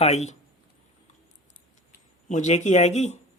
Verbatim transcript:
आई, मुझे की आएगी